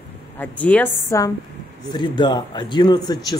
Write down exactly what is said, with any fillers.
Одесса. Среда, одиннадцать часов.